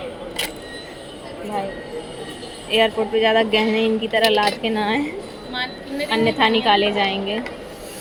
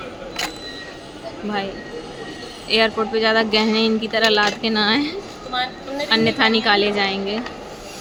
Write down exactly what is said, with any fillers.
भाई एयरपोर्ट पे ज़्यादा गहने इनकी तरह लाद के ना आए, अन्यथा निकाले जाएंगे।